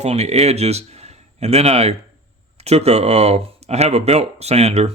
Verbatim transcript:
on the edges, and then I took a, uh, I have a belt sander